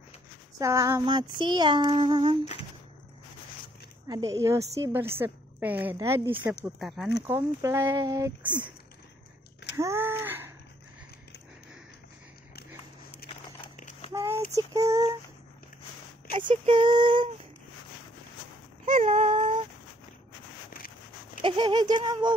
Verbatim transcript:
Selamat siang. Adik Yosi bersepeda di seputaran kompleks. Hah. Hai chicken. Hai chicken. Hello. Eh, eh, eh jangan bawa